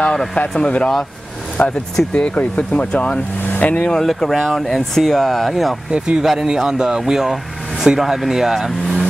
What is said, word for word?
to pat some of it off uh, if it's too thick or you put too much on, and then you want to look around and see uh, you know, if you got any on the wheel, so you don't have any uh,